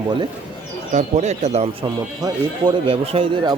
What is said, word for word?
বলে, তারপরে একটা দাম সম্মত হয়। এরপরে ব্যবসায়ীদের